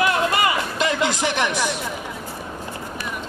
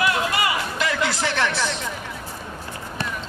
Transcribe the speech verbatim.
thirty seconds.